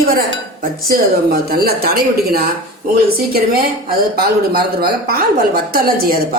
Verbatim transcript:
வர வச்சு நல்லா தடை விட்டிங்கன்னா உங்களுக்கு சீக்கிரமே அது பால் குடி மறந்துடுவாங்க. பால் பால் வத்தெல்லாம் செய்யாதுப்பா.